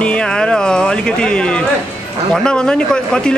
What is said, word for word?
यहाँ आएर अलिकति भन्दा भन्दा नि कतिले